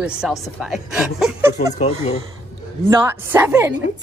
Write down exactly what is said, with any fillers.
Is Salsify. Which one's called? No. Not seven.